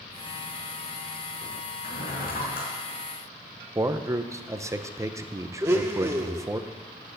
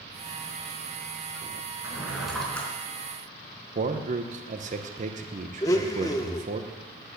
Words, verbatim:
Four groups of six pigs each were put in the fort.